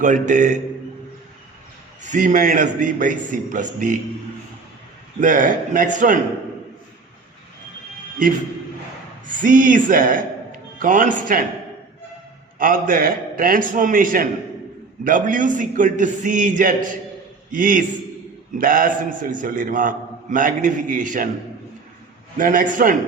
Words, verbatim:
equal to C minus D by C plus D. The next one, if C is a constant of the transformation W is equal to C Z is dash in magnification. The next one,